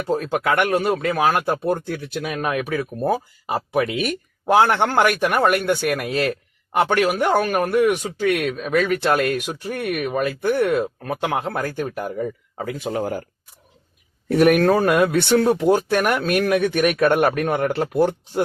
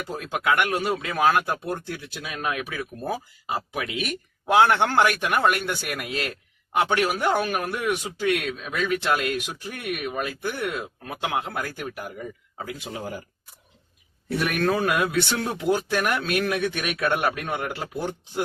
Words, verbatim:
இப்ப கடல் வந்து அப்படியே வானத்தை போர்த்திடுச்சுன்னா என்ன எப்படி இருக்குமோ அப்படி வானகம் மறைத்தன வளைந்த சேனையே, அப்படி வந்து அவங்க வந்து சுற்றி வேள்விச்சாலையை சுற்றி வளைத்து மொத்தமாக மறைத்து விட்டார்கள் அப்படின்னு சொல்ல வர்றார். இதுல இன்னொன்னு விசும்பு போர்த்தென மீன்னகு திரைக்கடல் அப்படின்னு வர்ற இடத்துல போர்த்த